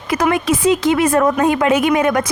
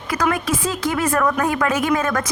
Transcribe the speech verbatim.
कि तुम्हें किसी की भी ज़रूरत नहीं पड़ेगी मेरे बच्चे